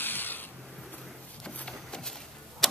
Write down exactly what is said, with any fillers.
(no speech)